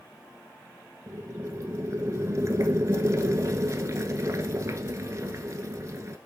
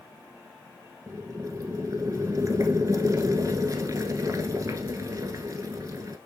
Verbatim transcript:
(no speech)